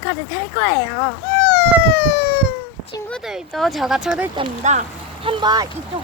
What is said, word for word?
카드 탈 거예요. 친구들도 저가 초대했답니다. 한번 이쪽